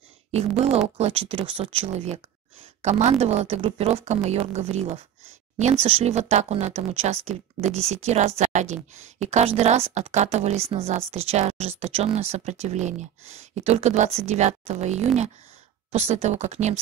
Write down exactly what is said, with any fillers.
Их было около четырёхсот человек. Командовал этой группировкой майор Гаврилов. Немцы шли в атаку на этом участке до десяти раз за день, и каждый раз откатывались назад, встречая ожесточенное сопротивление. И только двадцать девятого июня, после того, как немцы